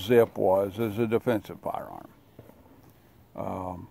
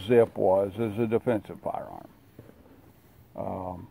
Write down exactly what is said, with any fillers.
Zip was as a defensive firearm. Um,